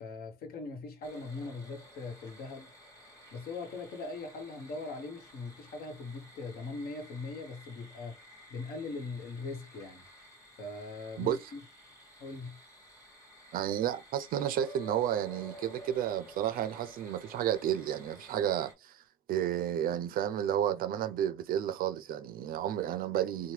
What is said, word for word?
ففكرة ان مفيش حاجة مضمونة بالذات في الذهب. بس هو كده كده اي حل هندور عليه، مش مفيش حاجة هتديك ضمان مية في المية، بس بيبقى بنقلل ال- الريسك يعني. فبس بص قولي. يعني لا، حاسس ان انا شايف ان هو يعني كده كده بصراحه، يعني حاسس ان مفيش حاجه هتقل، يعني مفيش حاجه إيه، يعني فاهم اللي هو تمنها ب- بتقل خالص، يعني عمر يعني انا بقالي